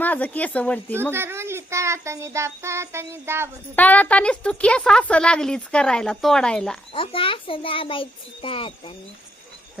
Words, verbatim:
माझं केस वरती मग तळातानी दाब तळातानी दाब तळातानीच तू केस असं लागलीच करायला तोडायला असं दाबायचं तळातानी